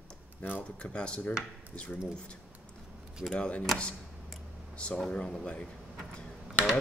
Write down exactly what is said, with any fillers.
Now the capacitor is removed without any solder on the leg.